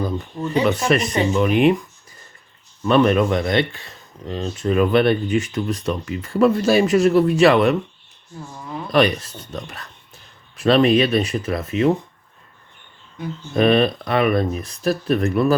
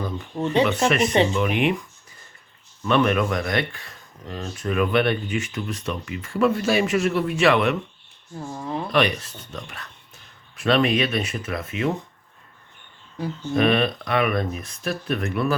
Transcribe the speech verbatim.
Chyba sześć symboli. Mamy rowerek. Czy rowerek gdzieś tu wystąpi? Chyba wydaje mi się, że go widziałem. No. O, jest, dobra. Przynajmniej jeden się trafił. Mhm. E, ale niestety wygląda